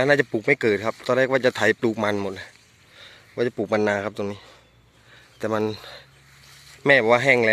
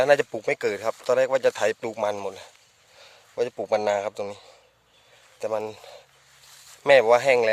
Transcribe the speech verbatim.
น่าจะปลูกไม่เกิดครับตอนแรกว่าจะไถปลูกมันหมดเลยว่าจะปลูกมันนาครับตรงนี้แต่มันแม่บอกว่าแห้งแล้ว